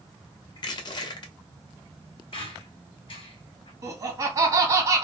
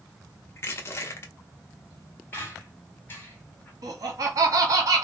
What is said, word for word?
(no speech)